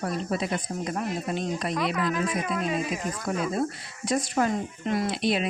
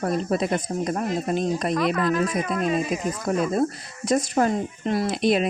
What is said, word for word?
పగిలిపోతే కష్టం కదా, అందుకని ఇంకా ఏ బ్యాంగిల్స్ అయితే నేనైతే తీసుకోలేదు. Just one year